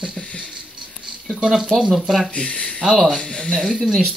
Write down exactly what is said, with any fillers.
Kako napomno prati. Alo, ne vidim ništa.